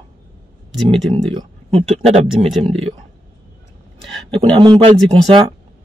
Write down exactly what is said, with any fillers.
Di metem de yo. Nous tout n'a t'a di metem de yo. Mais qu'on a moun pral di comme ça,